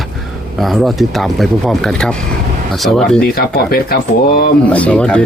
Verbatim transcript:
รอติดตามไปพร้อมๆกันครับสวัสดีครับพ่อเพชรครับผมสวัสดี